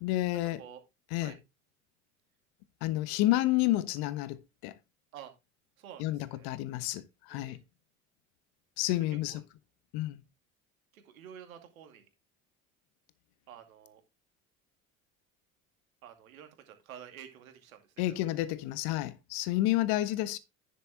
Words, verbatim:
で、なんかこうはい。ええ。あの、肥満にも繋がるってあ、そうなん読んだことあですね。ります。はい。睡じゃ、結構眠不足。うん。結構色々なところにあのあの、色んなとこにちゃんと体に影響が出てきちゃうんですね、じゃあ。影響が出てきます。はい。睡眠は大事です。